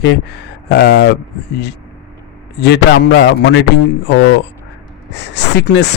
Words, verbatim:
যেটা আমরা মনিটরিং ও সিকনেস